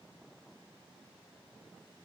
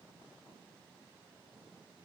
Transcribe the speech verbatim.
(no speech)